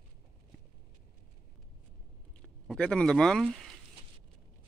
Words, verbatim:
Oke teman-teman,